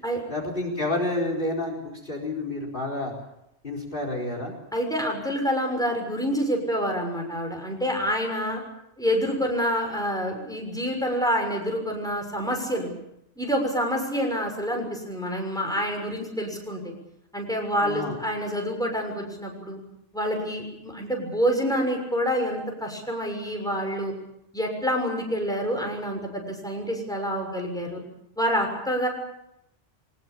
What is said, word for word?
అయి లేకపోతే ఇంకెవరిదైనా బుక్స్ చదివి మీరు బాగా ఇన్‌స్పైర్ అయ్యారా? అయితే అబ్దుల్ కలాం గారి గురించి చెప్పేవారనమాట ఆవిడ. అంటే ఆయన ఎదుర్కొన్న ఆహ్, ఈ జీవితంలో ఆయన ఎదుర్కొన్న సమస్యలు, ఇది ఒక సమస్యేనా అసలు అనిపిస్తుంది మనం మ ఆయన గురించి తెలుసుకుంటే. అంటే వాళ్ళు ఆ! ఆయన చదువుకోవటానికి వచ్చినప్పుడు వాళ్ళకి అంటే భోజనానికి కూడా ఎంత కష్టమయ్యి వాళ్ళు ఎట్లా ముందుకెళ్లారు, ఆయన అంత పెద్ద సైంటిస్ట్ ఎలా అవ్వగలిగారు, వారి అక్కగా